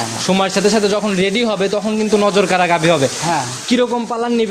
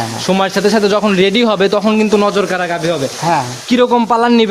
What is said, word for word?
সময়ের সাথে সাথে যখন রেডি হবে তখন কিন্তু নজর কাড়া গাভী হবে। হ্যাঁ, কিরকম পালান নিবে